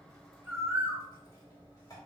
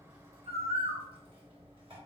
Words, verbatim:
(no speech)